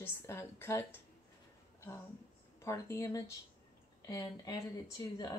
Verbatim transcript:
just uh, cut um, part of the image and added it to the